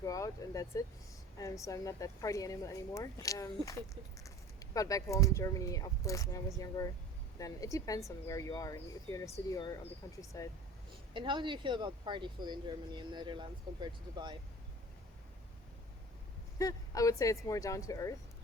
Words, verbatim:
go out and that's it. Um, so I'm not that party animal anymore. Um, but back home in Germany, of course, when I was younger, then it depends on where you are, if you're in a city or on the countryside. And how do you feel about party food in Germany and Netherlands compared to Dubai? I would say it's more down to earth.